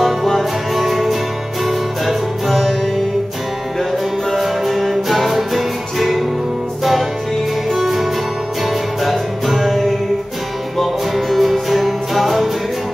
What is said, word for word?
ไว้แต่ทำไมเดินมานานไม่ถึงสักทีแต่ทำไมมองดูเส้นทาง